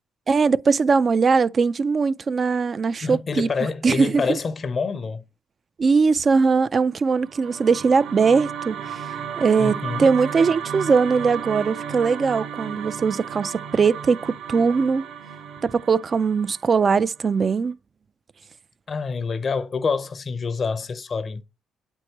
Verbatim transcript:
É, depois você dá uma olhada, vende muito na, na Ele, Shopee, pare... porque ele parece um kimono. isso, aham, é um kimono que você deixa ele aberto. É, tem Uhum. muita gente usando ele agora, fica legal quando você usa calça preta e coturno. Dá pra colocar uns colares também. Ai, legal. Eu gosto assim de usar acessório